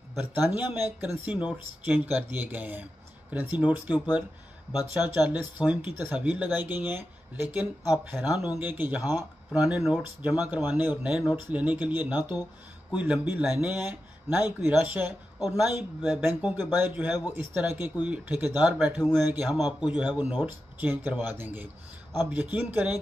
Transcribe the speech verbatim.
बरतानिया में currency notes change कर दिए गए हैं। करेंसी नोट्स के ऊपर बादशाह चार्ल्स स्वयं की तस्वीर लगाई गई हैं, लेकिन आप हैरान होंगे कि यहाँ पुराने नोट्स जमा करवाने और नए नोट्स लेने के लिए ना तो कोई लंबी लाइनें हैं, ना ही कोई रश है, और ना ही बैंकों के बाहर जो है वो इस तरह के कोई ठेकेदार बैठे हुए हैं कि हम आपको जो है वो नोट्स चेंज करवा देंगे। आप यकीन करें